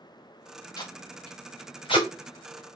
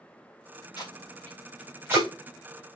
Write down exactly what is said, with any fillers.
(no speech)